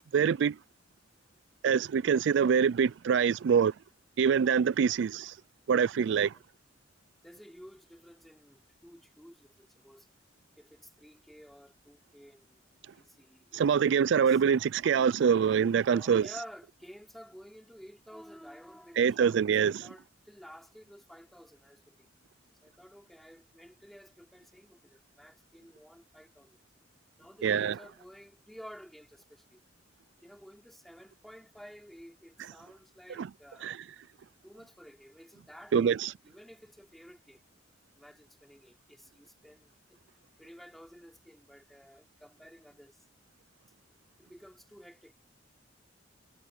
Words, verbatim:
very bit, as we can see the very bit price more even than the P Cs. What I feel like. There's a huge difference in huge, huge difference. Suppose if it's three K or two K in P C. Some of the games are available in six K also in the Oh consoles. yeah, games are going into eight thousand. I won't believe. eight thousand, I yes. thought till last year it was five thousand. I was looking. So I thought, okay, I mentally I was prepared saying, okay, the max can go on five thousand. Now the Yeah. games are going, pre-order games especially, they are going to seven point five. It, it sounds like uh, too much for a game. It's that Too low. much. Even if it's your favorite game, imagine spending it. Yes, you spend twenty-five thousand in skin, but uh, comparing others, it becomes too hectic.